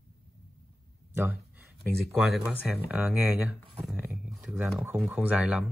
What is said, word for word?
Rồi, mình dịch qua cho các bác xem, à, nghe nhá. Đấy, thực ra nó không không dài lắm.